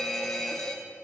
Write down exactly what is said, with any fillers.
(no speech)